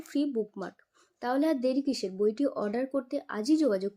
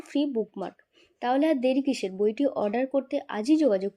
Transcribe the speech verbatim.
Free bookmark. তাহলে আর দেরি কিসের, বইটি অর্ডার করতে আজই যোগাযোগ